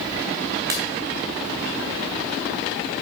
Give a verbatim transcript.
(no speech)